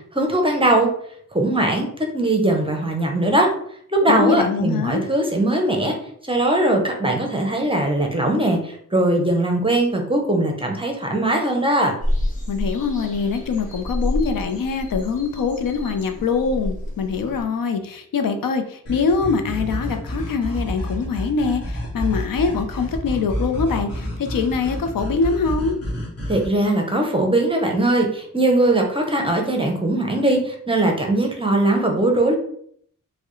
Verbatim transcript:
Hứng thú ban đầu, khủng hoảng, thích nghi dần và hòa nhập nữa đó. Lúc Ủa, đầu vậy á, luôn thì mọi hả? thứ sẽ mới mẻ, sau đó rồi các bạn có thể thấy là lạc lõng nè, rồi dần làm quen và cuối cùng là cảm thấy thoải mái hơn đó. Mình hiểu hơn rồi nè, nói chung là cũng có bốn giai đoạn ha, từ hứng thú cho đến hòa nhập luôn. Mình hiểu rồi. Nhưng bạn ơi, nếu mà ai đó gặp khó khăn ở giai đoạn khủng hoảng nè, mà mãi vẫn không thích nghi được luôn á bạn, thì chuyện này á, có phổ biến lắm không? Thiệt ra là có phổ biến đó bạn ơi, nhiều người gặp khó khăn ở giai đoạn khủng hoảng đi, nên là cảm giác lo lắng và bối rối